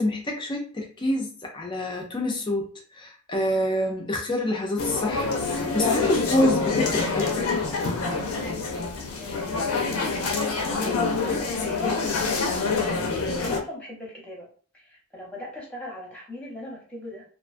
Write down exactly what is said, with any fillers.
محتاج شوية تركيز على تون الصوت، آمم، اختيار اللحظات الصح، بس الpause بتفرق برضه. أنا أصلًا باحب الكتابة، فلو بدأت أشتغل على تحويل اللي أنا باكتبه ده